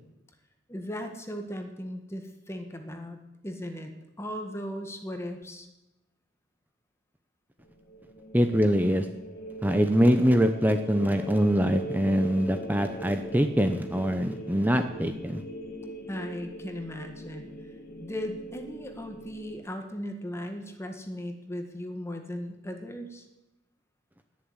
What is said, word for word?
That's so tempting to think about, isn't it? All those what ifs. It really is. Uh, it made me reflect on my own life and the path I've taken or not taken. I can imagine. Did any of the alternate lives resonate with you more than others?